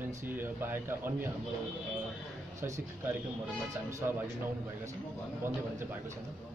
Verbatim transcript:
बाहेकका अन्य हाम्रो शैक्षिक कार्यक्रमहरुमा चाहिँ हामी सहभागी नहुनु भएका छौँ बन्दै भने चाहिँ भएको छैन।